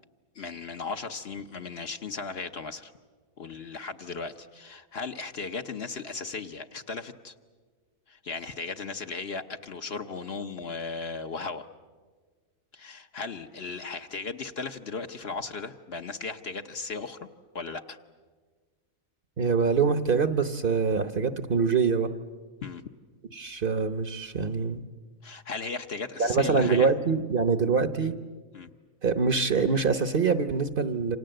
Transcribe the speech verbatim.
من من عشر سنين، من عشرين سنه فاتوا مثلا ولحد دلوقتي، هل احتياجات الناس الاساسيه اختلفت؟ يعني احتياجات الناس اللي هي اكل وشرب ونوم وهواء، هل الاحتياجات دي اختلفت دلوقتي في العصر ده؟ بقى الناس ليها احتياجات اساسيه اخرى ولا لا؟ هي بقى لهم احتياجات، بس آه، احتياجات تكنولوجية بقى. مم. مش آه، مش يعني هل هي احتياجات يعني اساسيه مثلا للحياه؟ دلوقتي يعني دلوقتي مم. آه، مش مش أساسية بالنسبة